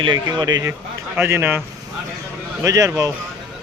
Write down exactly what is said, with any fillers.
કેવા રહે છે આજના બજાર ભાવ